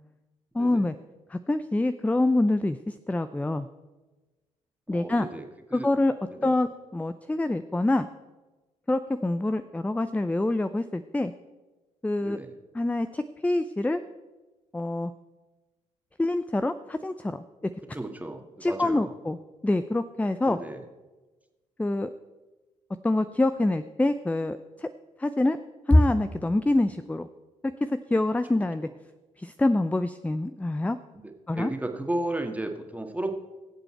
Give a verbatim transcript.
어 네. 가끔씩 그런 분들도 있으시더라고요. 어 내가 네네. 그 그 그거를 네네. 어떤 뭐 책을 읽거나 그렇게 공부를 여러 가지를 외우려고 했을 때 그 네네. 하나의 책 페이지를 어 필름처럼 사진처럼 이렇게 탁 그쵸, 그쵸. 네 찍어 맞아요. 놓고 네 그렇게 해서 네네. 그 어떤 걸 기억해낼 때 그 책 사진을 하나하나 이렇게 넘기는 식으로 그렇게 해서 기억을 그쵸, 하신다는데 그쵸. 비슷한 방법이신가요? 네. 예 그거랑? 그러니까 그거를 인제 보통 포로